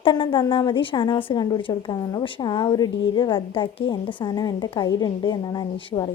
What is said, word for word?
പത്തെണ്ണം തന്നാൽ മതി ഷാനവാസ് കണ്ടുപിടിച്ച് കൊടുക്കാമെന്ന് പറഞ്ഞു. പക്ഷേ ആ ഒരു ഡീല് റദ്ദാക്കി എൻ്റെ സാധനം എൻ്റെ കയ്യിലുണ്ട് എന്നാണ് അനീഷ് പറയുന്നത്.